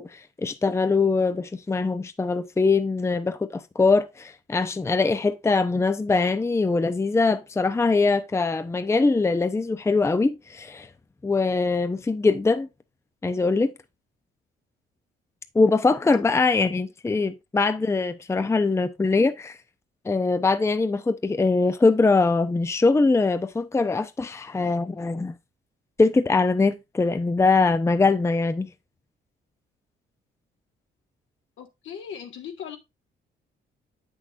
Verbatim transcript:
اشتغلوا، بشوف معاهم اشتغلوا فين، باخد افكار عشان الاقي حتة مناسبة يعني ولذيذة. بصراحة هي كمجال لذيذ وحلو قوي ومفيد جدا عايزة اقولك. وبفكر بقى يعني انت بعد بصراحة الكلية، آه، بعد يعني ما اخد آه، خبرة من الشغل، آه، بفكر افتح آه، شركة اعلانات لان ده مجالنا يعني. اوكي، انتوا ليكوا